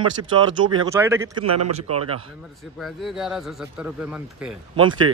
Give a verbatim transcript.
Membership charge जो भी है कुछ आइडिया कितना है मेंबरशिप कार्ड का? मेंबरशिप है जी ग्यारह सौ सत्तर रुपए मंथ के मंथ के